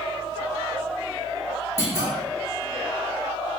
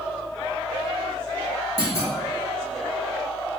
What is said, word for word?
(no speech)